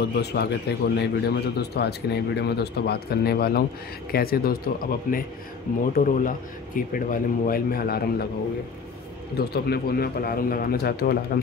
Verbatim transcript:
बहुत बहुत स्वागत है एक और नई वीडियो में। तो दोस्तों आज की नई वीडियो में दोस्तों बात करने वाला हूँ कैसे दोस्तों अब अपने मोटोरोला कीपैड वाले मोबाइल में अलार्म लगाओगे। दोस्तों अपने फ़ोन में आप अलार्म लगाना चाहते हो, अलार्म